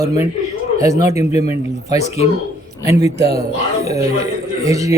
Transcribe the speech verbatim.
Government has not implemented five scheme, and with uh, uh,